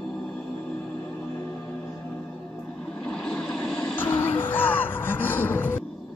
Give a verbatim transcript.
(no speech)